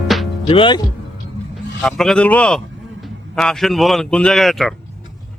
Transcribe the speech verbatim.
জি ভাই, আপনাকে তুলবো? আসেন, বলেন কোন জায়গায় এটা?